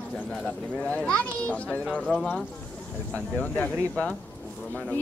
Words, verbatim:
La primera es San Pedro Roma, el Panteón de Agripa, un romano